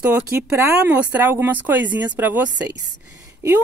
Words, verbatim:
Estou aqui para mostrar algumas coisinhas para vocês. E o